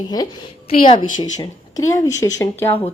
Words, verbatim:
हैं क्रिया विशेषण। क्रिया विशेषण क्या होता है?